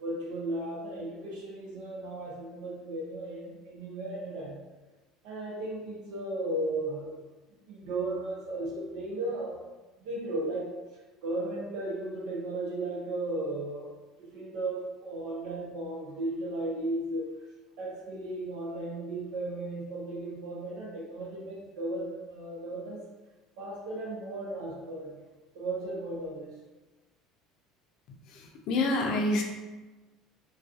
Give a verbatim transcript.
virtual labs, and education is uh, now accessible to anyone, an- anywhere, anytime. And I think it's uh, governments also playing a big role. Like government uh, use the technology, like uh, to fill the f- online forms, digital I Ds, uh, tax filing, online bill payments, public information, and technology makes govern uh, governance faster and more transparent. So, what's your point on this? Yeah, I